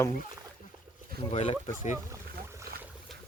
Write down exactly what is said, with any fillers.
ভয় লাগতেছে।